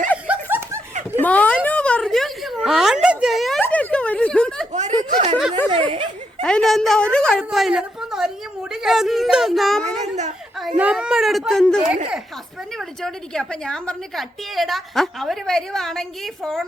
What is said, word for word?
മാനു പറഞ്ഞു ആണ്ടും ജയാന്റെ ഒക്കെ വരുന്നു. അതിനെന്താ ഒരു കുഴപ്പമില്ല. നമ്മുടെ അടുത്ത് എന്ത് ഹസ്ബൻഡ് വിളിച്ചോണ്ടിരിക്കുക. അപ്പൊ ഞാൻ പറഞ്ഞു കട്ട് ചെയ്യടാ, അവര് വരുവാണെങ്കിൽ ഫോൺ